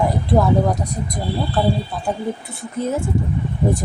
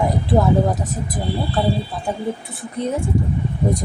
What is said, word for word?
একটু আলো বাতাসের জন্য, কারণ এই পাতাগুলো একটু শুকিয়ে গেছে তো ওই জন্য।